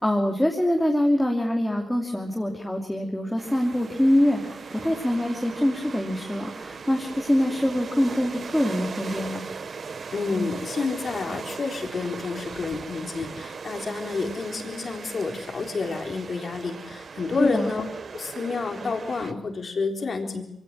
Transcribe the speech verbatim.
啊，我觉得现在大家遇到压力啊，更喜欢自我调节，比如说散步、听音乐，不太参加一些正式的仪式了。那是不是现在社会更重视个人的空间了？嗯，现在啊，确实更重视个人空间，大家呢也更倾向自我调节来应对压力。很多对的，人呢，寺庙、道观或者是自然景